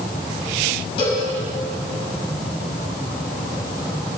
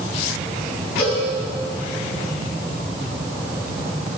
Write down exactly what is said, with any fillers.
(no speech)